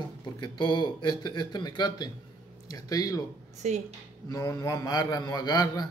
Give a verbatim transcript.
porque todo este, este mecate, este hilo, sí. no, no amarra, no agarra.